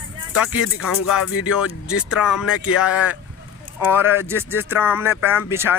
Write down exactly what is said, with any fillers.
तक ही दिखाऊंगा वीडियो, जिस तरह हमने किया है और जिस जिस तरह हमने पैम्प बिछाया